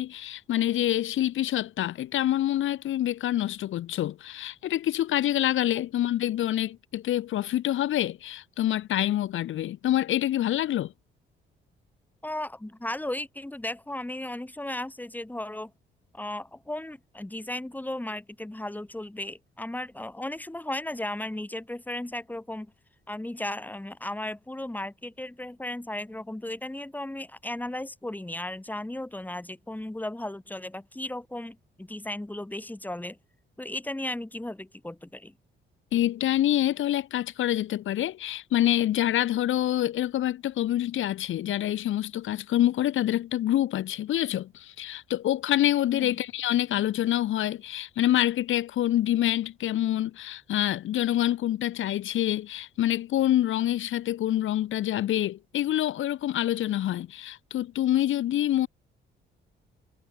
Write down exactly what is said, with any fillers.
মানে যে শিল্পী সত্তা, এটা আমার মনে হয় তুমি বেকার নষ্ট করছো। এটা কিছু কাজে লাগালে তোমার দেখবে অনেক এতে প্রফিটও হবে, তোমার টাইমও কাটবে। তোমার এটা কি ভালো লাগলো? আহ ভালোই, কিন্তু দেখো আমি অনেক সময় আছে যে ধরো আহ কোন ডিজাইন গুলো মার্কেটে ভালো চলবে। আমার আহ, অনেক সময় হয় না যে আমার নিজের প্রেফারেন্স একরকম, আমি যা আম, আমার পুরো মার্কেটের প্রেফারেন্স আরেক রকম। তো এটা নিয়ে তো আমি অ্যানালাইজ করিনি আর জানিও তো না যে কোনগুলা ভালো চলে বা কি রকম ডিজাইন গুলো বেশি চলে। তো এটা নিয়ে আমি কিভাবে কি করতে পারি? এটা নিয়ে তাহলে এক কাজ করা যেতে পারে। মানে যারা ধরো এরকম একটা কমিউনিটি আছে যারা এই সমস্ত কাজকর্ম করে, তাদের একটা গ্রুপ আছে, বুঝেছো? তো ওখানে ওদের হুম। এটা নিয়ে অনেক আলোচনাও হয়। মানে মার্কেটে এখন ডিম্যান্ড কেমন, আহ, জনগণ কোনটা চাইছে, মানে কোন রঙের সাথে কোন রংটা যাবে, এগুলো ওইরকম আলোচনা হয়। তো তুমি যদি